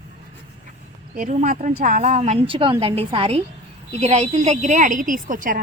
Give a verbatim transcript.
ఎరువు మాత్రం చాలా మంచిగా ఉందండి ఈసారి. ఇది రైతుల దగ్గరే అడిగి తీసుకొచ్చారు.